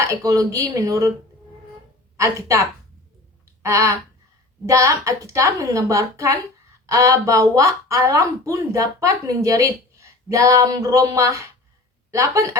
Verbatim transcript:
ekologi menurut Alkitab. Uh, dalam Alkitab menggambarkan uh, bahwa alam pun dapat menjerit. Dalam Roma delapan